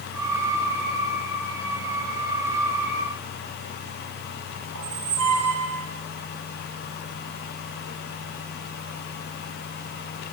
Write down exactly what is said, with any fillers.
(no speech)